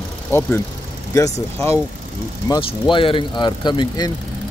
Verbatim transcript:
open, guess how much wiring are coming in